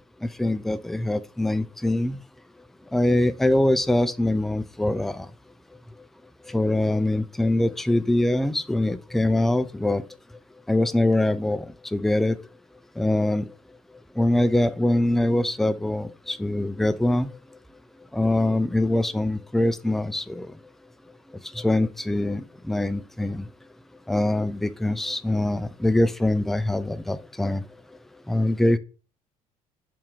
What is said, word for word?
I think that I had nineteen. I I always asked my mom for a for a Nintendo three D S when it came out, but I was never able to get it. Um, when I got when I was able to get one, um, it was on Christmas of twenty nineteen. Uh, because uh, the girlfriend I had at that time uh, gave